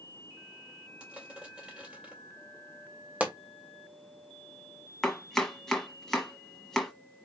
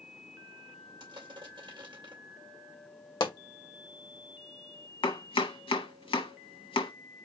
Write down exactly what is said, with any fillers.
(no speech)